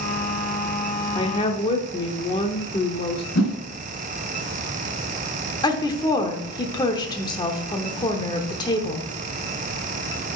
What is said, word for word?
I have with me one who most... As before, he perched himself on the corner of the table.